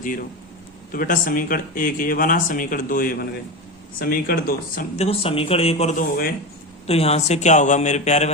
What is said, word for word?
Zero. तो बेटा समीकरण एक ये बना, समीकरण दो ये बन गए। समीकरण दो सम, देखो समीकरण एक और दो हो गए तो यहाँ से क्या होगा मेरे प्यारे